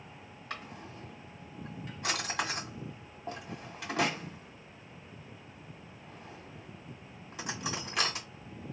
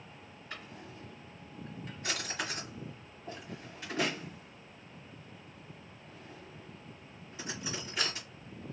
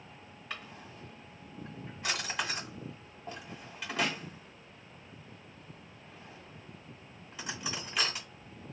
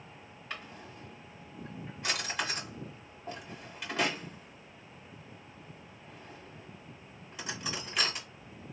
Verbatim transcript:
(no speech)